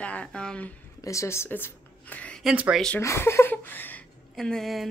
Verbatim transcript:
that. Um, it's just, it's inspirational. And then